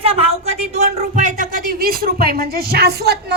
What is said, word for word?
भाव कधी दोन रुपये तर कधी वीस रुपये म्हणजे शाश्वत